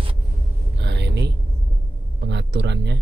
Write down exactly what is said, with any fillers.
Nah ini pengaturannya.